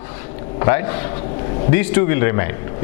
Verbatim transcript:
right? These two will remain.